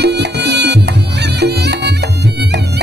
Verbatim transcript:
(no speech)